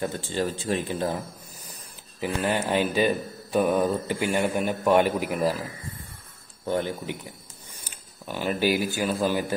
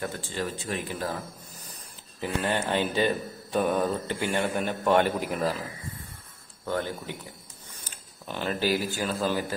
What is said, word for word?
ചതച്ച് ചവച്ച് കഴിക്കേണ്ടതാണ്. പിന്നെ അതിൻ്റെ തൊട്ട് പിന്നാലെ തന്നെ പാല് കുടിക്കേണ്ടതാണ്. പാല് കുടിക്കുക. അങ്ങനെ ഡെയിലി ചെയ്യുന്ന സമയത്ത്